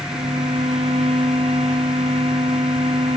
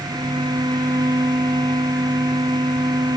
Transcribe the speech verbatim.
(no speech)